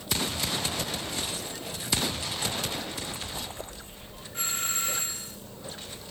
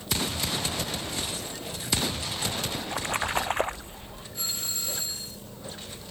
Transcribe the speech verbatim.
(no speech)